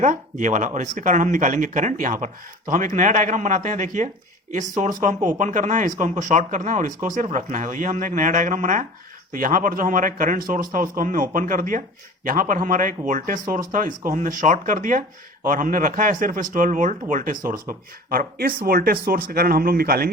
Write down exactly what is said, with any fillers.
ये वाला, और इसके कारण हम निकालेंगे करंट यहाँ पर। तो हम एक नया डायग्राम बनाते हैं। देखिए, इस सोर्स को हमको ओपन करना है, इसको हमको शॉर्ट करना है और इसको सिर्फ रखना है। तो ये हमने एक नया डायग्राम बनाया। तो यहाँ पर जो हमारा करंट सोर्स था उसको हमने ओपन कर दिया, यहाँ पर हमारा एक वोल्टेज सोर्स था, इसको हमने शॉर्ट कर दिया और हमने रखा है सिर्फ इस ट्वेल्व वोल्ट वोल्टेज सोर्स को। और इस वोल्टेज सोर्स के कारण हम लोग निकालेंगे